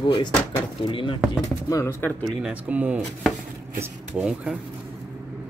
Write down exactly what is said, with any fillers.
Esta cartulina aquí, bueno, no es cartulina, es como esponja